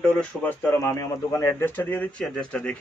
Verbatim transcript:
হলো সুভাষ চরম। আমি আমার দোকানের অ্যাড্রেসটা দিয়ে দিচ্ছি, অ্যাড্রেসটা দেখে